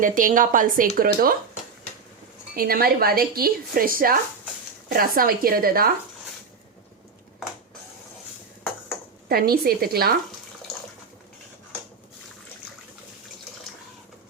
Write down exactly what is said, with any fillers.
இந்த தேங்காய் பால் சேர்க்கிறதோ இந்த மாதிரி வதக்கி ஃப்ரெஷ்ஷா ரசம் வைக்கிறது தான். தண்ணி சேர்த்துக்கலாம்.